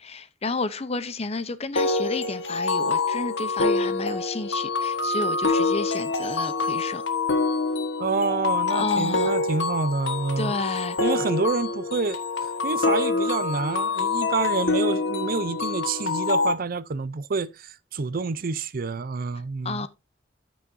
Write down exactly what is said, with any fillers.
然后我出国之前呢，就跟他学了一点法语，我真是对法语还蛮有兴趣，所以我就直接选择了魁省。哦，那挺、哦、那挺好的、嗯。对，因为很多人不会，因为法语比较难，一般人没有没有一定的契机的话，大家可能不会主动去学。嗯。哦。